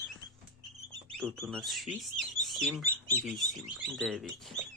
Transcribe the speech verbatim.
Тут у нас шість, сім, вісім, дев'ять.